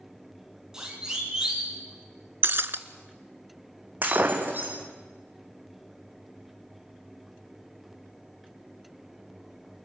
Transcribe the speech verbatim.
(no speech)